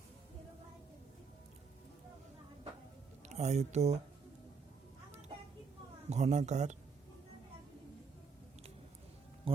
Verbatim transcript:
আয়ত, ঘনাকার।